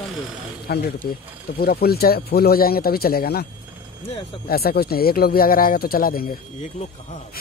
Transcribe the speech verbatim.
Hundred रुपये तो पूरा फुल फुल हो जाएंगे तभी चलेगा ना? नहीं, ऐसा कुछ ऐसा कुछ नहीं। एक लोग भी अगर आएगा तो चला देंगे। एक लोग कहाँ